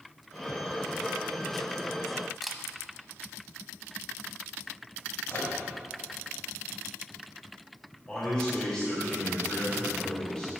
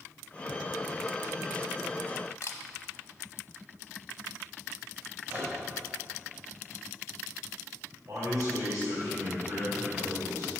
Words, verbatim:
Honestly searching and grab the clothes.